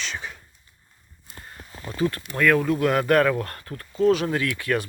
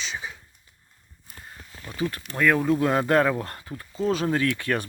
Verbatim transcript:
Отут моє улюблене дерево. Тут кожен рік я